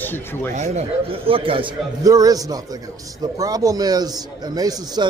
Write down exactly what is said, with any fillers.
situation. I know. Look, guys, there is nothing else. The problem is, and Mason said